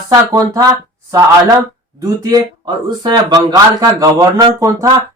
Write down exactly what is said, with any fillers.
बादशाह कौन था? शाह आलम द्वितीय। और उस समय बंगाल का गवर्नर कौन था?